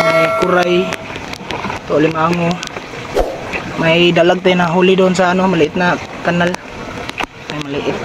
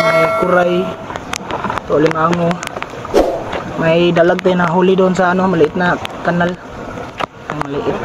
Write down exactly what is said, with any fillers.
may kuray, ito limango, may dalag tayo na huli doon sa ano, maliit na kanal, may maliit.